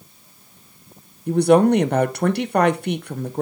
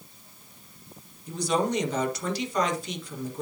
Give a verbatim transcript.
He was only about twenty-five feet from the ground.